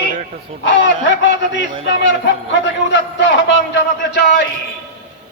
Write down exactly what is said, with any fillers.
হেফাজতে ইসলামের পক্ষ থেকে উদাত্ত আহ্বান জানাতে চাই,